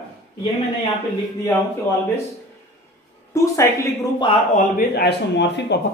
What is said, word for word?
ये मैंने यहाँ पे लिख दिया हूं कि always to cyclic group are always isomorphic of